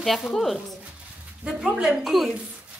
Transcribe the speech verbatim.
They're cool. The problem cool. is